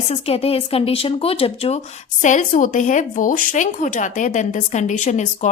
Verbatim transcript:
कहते हैं इस कंडीशन को, जब जो सेल्स होते हैं वो श्रिंक हो जाते हैं, then this condition is called